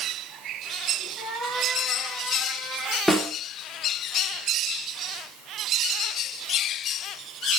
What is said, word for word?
(no speech)